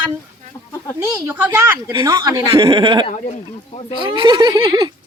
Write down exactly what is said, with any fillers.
อันนี่อยู่เข้าย่านกันดิเนาะอันนี้นะ